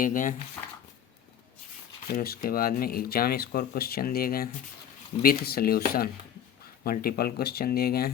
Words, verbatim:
दिए गए हैं। फिर उसके बाद में एग्जाम स्कोर क्वेश्चन दिए गए हैं, विथ सॉल्यूशन मल्टीपल क्वेश्चन दिए गए हैं।